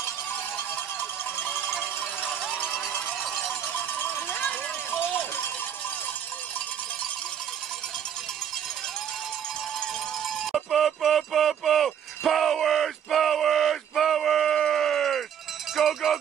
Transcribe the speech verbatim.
Powers, powers, powers! Go, go,